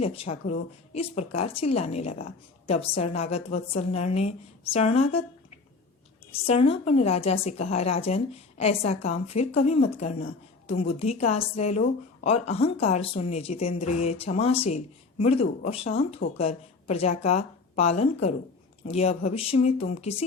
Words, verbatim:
रक्षा करो, इस प्रकार चिल्लाने लगा। तब शरणागत वत्सल नर ने शरणागत शरणापन्न राजा से कहा, राजन, ऐसा काम फिर कभी मत करना। तुम बुद्धि का आश्रय लो और अहंकार शून्य, जितेंद्रिय, क्षमाशील, मृदु और शांत होकर प्रजा का पालन करो। यह भविष्य में तुम किसी